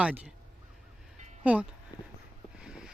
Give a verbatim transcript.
От.